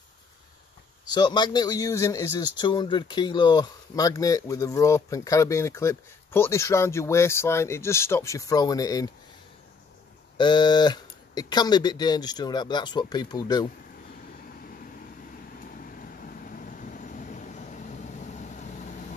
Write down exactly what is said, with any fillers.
So magnet we're using is this two hundred kilo magnet with a rope and carabiner clip. Put this round your waistline, it just stops you throwing it in. Uh, it can be a bit dangerous doing that, but that's what people do.